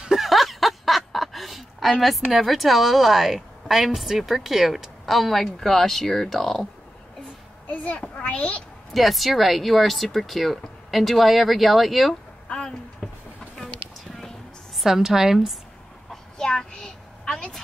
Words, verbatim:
I must never tell a lie. I am super cute. Oh my gosh, you're a doll. Is, is it right? Yes, you're right. You are super cute. And do I ever yell at you? Um, sometimes. Sometimes? Yeah. I'm